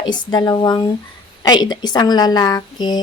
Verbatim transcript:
is dalawang, ay isang lalaki.